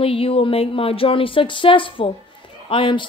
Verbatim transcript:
You will make my journey successful. I am